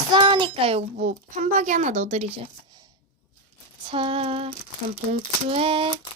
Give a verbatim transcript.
싸하니까 이거 뭐 판박이 하나 넣어드리죠. 자, 그럼 봉투에